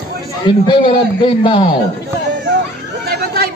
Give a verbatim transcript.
in favor of game now.